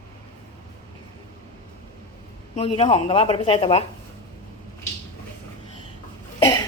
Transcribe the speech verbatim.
งูอยู่ในห้องแต่ว่าบ่ได้ไปใส่แต่ว่า